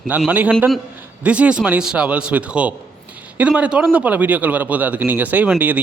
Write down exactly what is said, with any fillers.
நான் Manikandan, this is Mani's travels with hope. இது மாதிரி தொடர்ந்து பல வீடியோக்கள் வரப்போது. அதுக்கு நீங்கள் செய்ய வேண்டியது